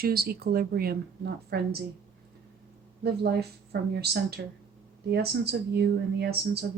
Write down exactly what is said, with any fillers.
Choose equilibrium, not frenzy. Live life from your center, the essence of you and the essence of